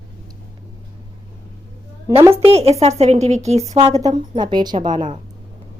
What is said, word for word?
నమస్తే SR seven టీవీకి స్వాగతం. నా పేరు షబానా.